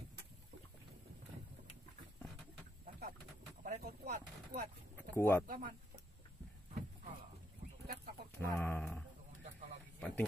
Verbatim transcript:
Tangkap. Apalagi kau kuat, kuat. Kuat. Nah, penting